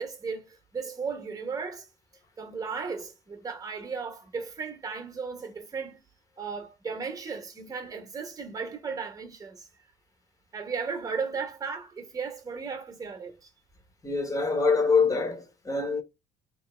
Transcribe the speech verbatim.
this there this whole universe complies with the idea of different time zones and different uh, dimensions. You can exist in multiple dimensions. Have you ever heard of that fact? If yes, what do you have to say on it? Yes, I have heard about that. And